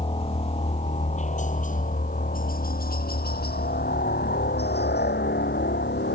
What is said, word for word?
(no speech)